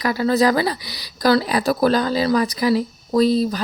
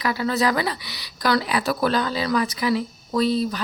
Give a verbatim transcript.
কাটানো যাবে না, কারণ এত কোলাহলের মাঝখানে ওই